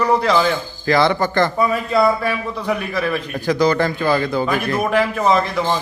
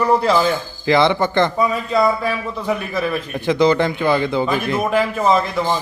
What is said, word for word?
kilo ਤਿਆਰ ਆ ਤਿਆਰ ਪੱਕਾ ਭਾਵੇਂ ਚਾਰ ਟਾਈਮ ਕੋ ਤਸੱਲੀ ਕਰੇ ਬੱਚੀ ਅੱਛਾ ਦੋ ਟਾਈਮ ਚਵਾ ਕੇ ਦੋਗੇ ਹਾਂਜੀ ਦੋ ਟਾਈਮ ਚਵਾ ਕੇ ਦਵਾਂਗੇ